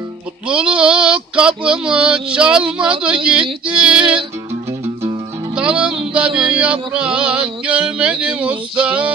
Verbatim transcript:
Mutluluk kapımı çalmadı gitti, dalımda bir yaprak görmedim usta.